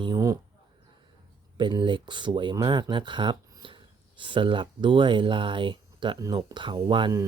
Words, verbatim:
นิ้วเป็นเหล็กสวยมากนะครับสลักด้วยลายกระหนกเถาวัลย์